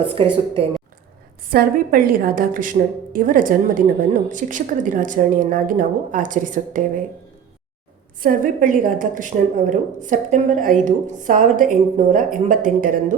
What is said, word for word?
ನಮಸ್ಕರಿಸುತ್ತೇನೆ. ಸರ್ವೇಪಳ್ಳಿ ರಾಧಾಕೃಷ್ಣನ್ ಇವರ ಜನ್ಮದಿನವನ್ನು ಶಿಕ್ಷಕರ ದಿನಾಚರಣೆಯನ್ನಾಗಿ ನಾವು ಆಚರಿಸುತ್ತೇವೆ. ಸರ್ವೇಪಳ್ಳಿ ರಾಧಾಕೃಷ್ಣನ್ ಅವರು ಸೆಪ್ಟೆಂಬರ್ ಐದು ಸಾವಿರದ ಎಂಟುನೂರ ಎಂಬತ್ತೆಂಟರಂದು